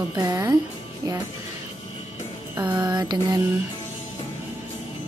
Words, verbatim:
coba ya uh, dengan